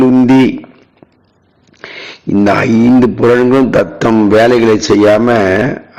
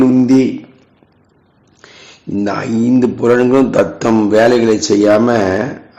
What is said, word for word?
உந்தி. இந்த ஐந்து புலன்களும் தத்தம் வேலைகளை செய்யாம